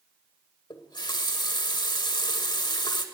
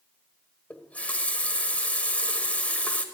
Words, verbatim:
(no speech)